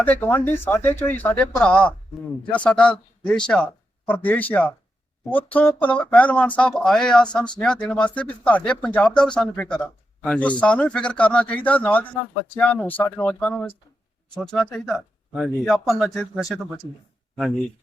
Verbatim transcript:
ਸਾਡੇ ਗਵਾਂਢੀ ਸਾਡੇ ਚੋਂ ਹੀ ਸਾਡੇ ਭਰਾ ਜਿਹੜਾ ਸਾਡਾ ਦੇਸ਼ ਆ ਪ੍ਰਦੇਸ਼ ਆ ਉੱਥੋਂ ਪਹਿਲਵਾਨ ਸਾਹਿਬ ਆਏ ਆ ਸਾਨੂੰ ਸੁਨੇਹਾ ਦੇਣ ਵਾਸਤੇ ਵੀ ਤੁਹਾਡੇ ਪੰਜਾਬ ਦਾ ਵੀ ਸਾਨੂੰ ਫਿਕਰ ਆ। तो सानू फिक्र करना चाहिए, नाल दे नाल बच्चियां नूं साडे नौजवानों नूं सोचना चाहिए कि आपां नशे नशे तो बचीए। हाँ जी।